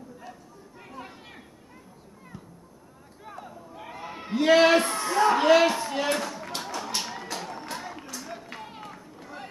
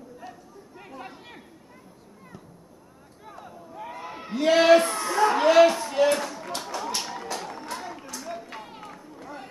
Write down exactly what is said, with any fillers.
Yes! Yes! Yes!